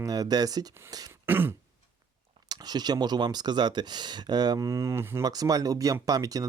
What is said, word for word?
десять. Що ще можу вам сказати? Ем, максимальний об'єм пам'яті на